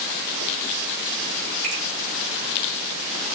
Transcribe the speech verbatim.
(no speech)